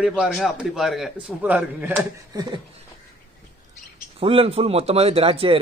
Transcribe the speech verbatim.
இப்படி பாருங்க அப்படி பாருங்க சூப்பரா இருக்குங்க. ஃபுல் அண்ட் ஃபுல் மொத்தமாவே திராட்சையா